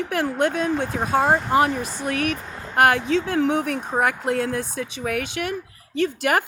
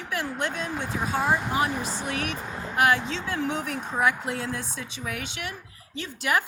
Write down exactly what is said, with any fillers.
You've been living with your heart on your sleeve. Uh, you've been moving correctly in this situation. You've definitely